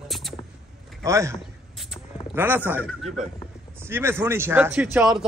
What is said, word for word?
आए राणा साहब जी भाई सी में सोनी शहर अच्छी चार